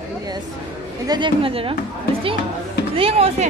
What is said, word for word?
yes इधर देखना जरा मिस्टी इधर ये कौन से